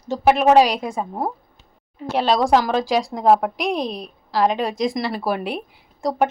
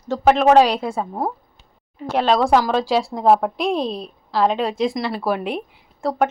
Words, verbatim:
దుప్పట్లు కూడా వేసేసాము. ఇంకెలాగో సమ్మర్ వచ్చేస్తుంది కాబట్టి ఆల్రెడీ వచ్చేసింది అనుకోండి. దుప్పట్లు